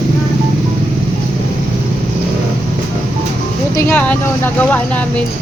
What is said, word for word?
Buti nga ano, nagawa namin